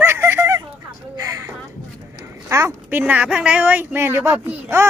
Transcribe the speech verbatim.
เอ้าปินหนาพังได้เฮ้ยแม่นอยู่บ่เออ